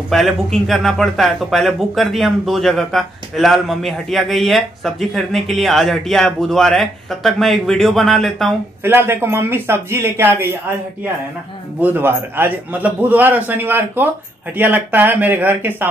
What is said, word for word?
पहले बुकिंग करना पड़ता है, तो पहले बुक कर दिए हम दो जगह का। फिलहाल मम्मी हटिया गई है सब्जी खरीदने के लिए, आज हटिया है, बुधवार है, तब तक मैं एक वीडियो बना लेता हूँ। फिलहाल देखो मम्मी सब्जी लेके आ गई है, आज हटिया है ना, बुधवार, आज मतलब बुधवार और शनिवार को हटिया लगता है मेरे घर के सामने।